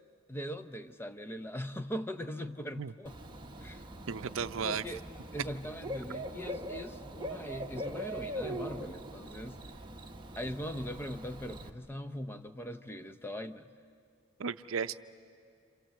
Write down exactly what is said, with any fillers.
¿De dónde sale el helado de su cuerpo? What the fuck. Porque, exactamente, sí. Y es, es, una, es una heroína de Marvel, entonces ahí es cuando tú te preguntas, ¿pero qué se estaban fumando para escribir esta vaina? Ok.